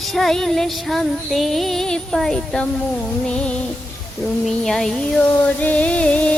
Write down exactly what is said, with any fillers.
চাইলে শান্তি পাইতাম মনে, তুমি আইও রে।